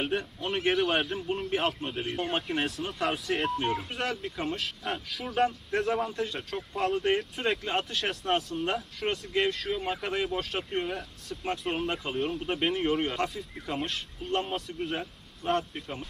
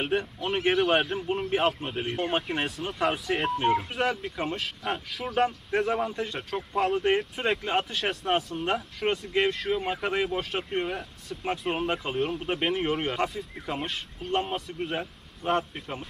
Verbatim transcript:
Onu geri verdim. Bunun bir alt modeliydi. O makinesini tavsiye etmiyorum. Güzel bir kamış. Ha, şuradan dezavantajı çok pahalı değil. Sürekli atış esnasında şurası gevşiyor, makarayı boşlatıyor ve sıkmak zorunda kalıyorum. Bu da beni yoruyor. Hafif bir kamış. Kullanması güzel. Rahat bir kamış.